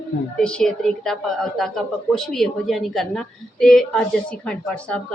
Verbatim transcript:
ਤੇ ਛੇ ਤਰੀਕ ਤੱਕ ਤੱਕ ਆਪਾਂ ਕੁਛ ਵੀ ਇਹੋ ਜਿਹਾ ਨਹੀਂ ਕਰਨਾ। ਤੇ ਅੱਜ ਅਸੀਂ ਅਖੰਡ ਪਾਠ ਸਾਹਿਬ